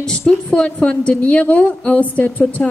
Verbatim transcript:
Stutfohlen von De Niro aus der Total